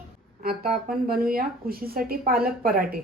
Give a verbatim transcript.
आता आपण बनवूया खुशीसाठी पालक पराठे।